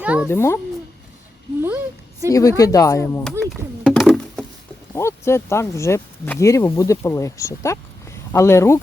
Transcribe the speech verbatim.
Ходимо і викидаємо. Оце так вже дереву буде полегше, так? Але руки